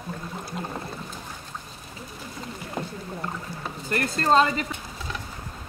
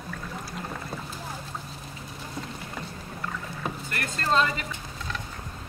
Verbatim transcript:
So you see a lot of different